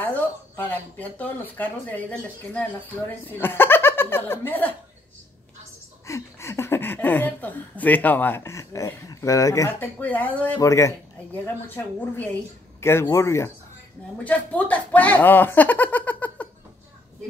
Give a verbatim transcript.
para limpiar todos los carros de ahí de la esquina de las Flores y la, y la Alameda. ¿Es cierto? Sí, mamá. Sí. Pero es que... ten cuidado, eh, ¿por qué? Ahí llega mucha gurbia ahí. ¿Qué es gurbia? Muchas putas, pues. No.